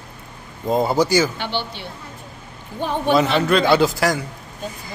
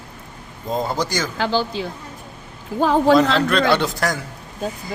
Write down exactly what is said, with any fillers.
Wow, how about you? How about you? Wow, one hundred, one hundred out of ten. That's